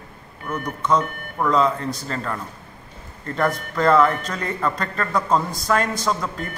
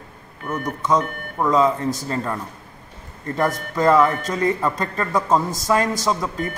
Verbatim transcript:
ഒരു ദുഃഖമുള്ള ഇൻസിഡൻ്റ് ആണ്. It has actually affected the conscience of the people.